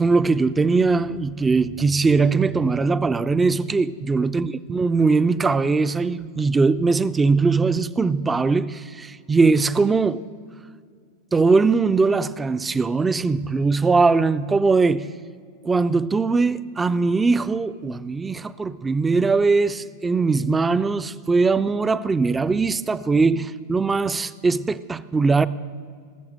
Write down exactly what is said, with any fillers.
con lo que yo tenía y que quisiera que me tomaras la palabra en eso, que yo lo tenía como muy en mi cabeza y, y yo me sentía incluso a veces culpable. Y es como todo el mundo, las canciones incluso hablan como de cuando tuve a mi hijo o a mi hija por primera vez en mis manos, fue amor a primera vista, fue lo más espectacular